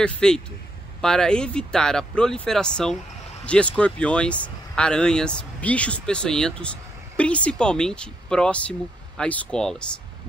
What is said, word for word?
Perfeito para evitar a proliferação de escorpiões, aranhas, bichos peçonhentos, principalmente próximo a escolas.